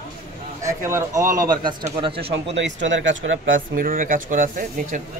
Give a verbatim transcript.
একেবারে all over কাজটা করা আছে, সম্পূর্ণ স্টোনের কাজ করা প্লাস মিররের কাজ করা আছে। নিচের